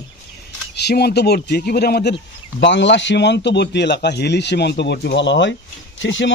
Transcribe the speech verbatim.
সীমান্তবর্তী, একেবারে আমাদের বাংলা সীমান্তবর্তী এলাকা, হিলি সীমান্তবর্তী বলা হয়, সেই সীমান্ত